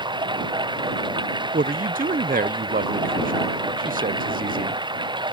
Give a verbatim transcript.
"What are you doing there, you lovely creature?" she said to Zizi.